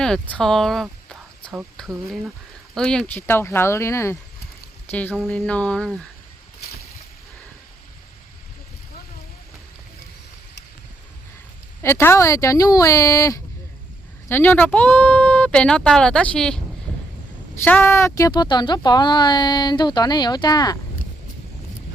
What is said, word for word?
cho cho thử đi nó ơ nhưng chỉ tàu lỡ đi này chỉ trong đi no ê tháo ê cho nhu ê cho nhu đó bố bên nó tao là ta chỉ sa kia bố tòn cho bó nó thu tòn này yếu cha